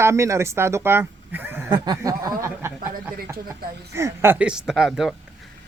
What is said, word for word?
Amin, arestado ka. Oo, para diretso na tayo sa arestado.